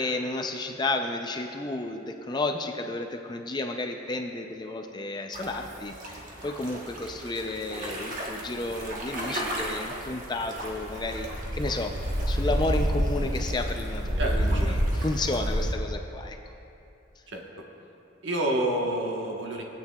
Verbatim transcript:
in una società, come dicevi tu, tecnologica, dove la tecnologia magari tende delle volte a isolarti, puoi comunque costruire il tuo giro di amici che è improntato, magari, che ne so, sull'amore in comune che si ha per il natura. Certo, Quindi certo, funziona questa cosa qua, ecco. certo. Io voglio